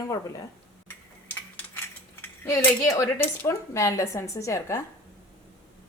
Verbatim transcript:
കുഴപ്പമില്ല. ഇതിലേക്ക് ഒരു ടീസ്പൂൺ വാനില എസൻസ് ചേർക്കാം.